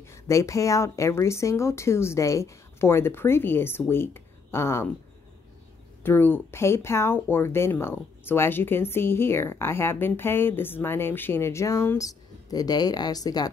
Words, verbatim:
They pay out every single Tuesday for the previous week um, through PayPal or Venmo. So as you can see here, I have been paid. This is my name, Sheena Jones. The date, I actually got